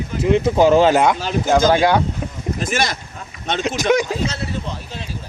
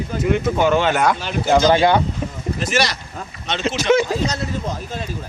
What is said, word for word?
Cuy itu koro ada, ya beragam. Nasira, nggak ada kuda.